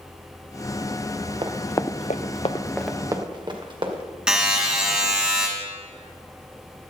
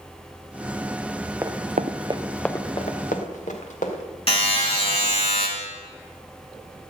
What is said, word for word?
(no speech)